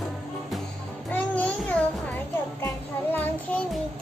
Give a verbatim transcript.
วันนี้หนูขอจบการทดลองแค่นี้